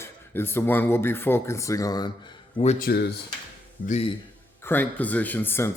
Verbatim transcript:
is the one we'll be focusing on, which is the crank position sensor.